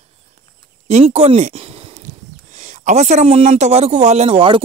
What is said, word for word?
ఇంకొన్ని అవసరం ఉన్నంత వరకు వాళ్ళని వాడుకు